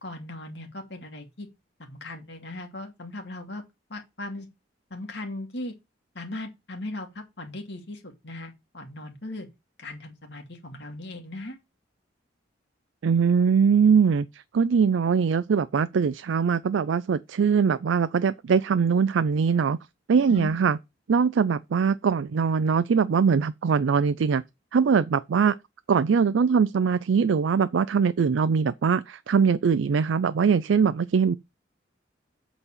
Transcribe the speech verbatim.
ก่อนนอนเนี่ยก็เป็นอะไรที่สำคัญเลยนะคะก็สำหรับเราก็วความสำคัญที่สามารถทำให้เราพักผ่อนได้ดีที่สุดนะคะก่อนนอนก็คือการทำสมาธิของเรานี่เองนะคะอืมก็ดีเนาะอย่างงี้ก็คือแบบว่าตื่นเช้ามาก็แบบว่าสดชื่นแบบว่าเราก็ได้ได้ทำนู่นทำนี่เนาะแล้วอย่างเงี้ยค่ะนอกจากแบบว่าก่อนนอนเนาะที่แบบว่าเหมือนแบบก่อนนอนจริงๆอะถ้าเกิดแบบว่าก่อนที่เราจะต้องทำสมาธิหรือว่าแบบว่าทำอย่างอื่นเรามีแบบว่าทำอย่างอื่นอีกไหมคะแบบว่าอย่างเช่นแบบเมื่อกี้เห็น